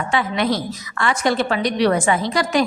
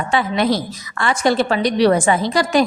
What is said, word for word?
आता नहीं। आजकल के पंडित भी वैसा ही करते हैं।